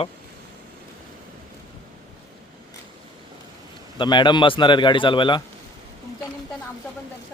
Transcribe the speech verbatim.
आता मॅडम बसणार आहेत गाडी चालवायला. तुमच्या निमित्तानं आमचं पण दर्शन